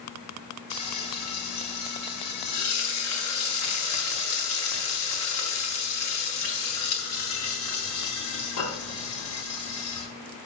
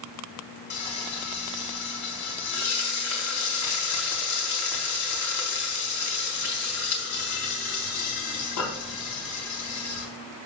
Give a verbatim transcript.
(no speech)